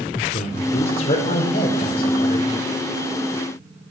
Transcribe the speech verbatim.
It's right by the edge, I suppose.